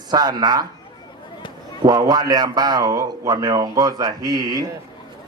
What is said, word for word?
sana kwa wale ambao wameongoza hii